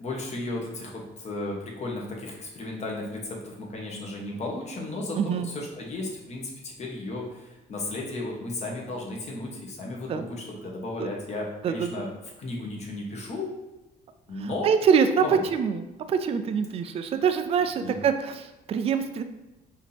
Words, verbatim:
Больше ее вот этих вот, э, прикольных таких экспериментальных рецептов мы, конечно же, не получим, но зато вот Мгм. всё, что есть, в принципе, теперь ее наследие вот мы сами должны тянуть и сами Да. выдумывать, что туда добавлять. Я, Да-да-да. конечно, в книгу ничего не пишу, А но интересно, а могу. почему? А почему ты не пишешь? Это же, знаешь, это М. как преемствен